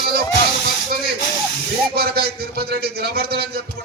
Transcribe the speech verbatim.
కాలు పట్టుకొని మీ కొరకై తిరుపతి రెడ్డి నిలబడతాడని చెప్పి